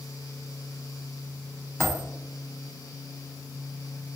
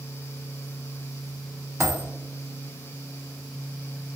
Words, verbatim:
(no speech)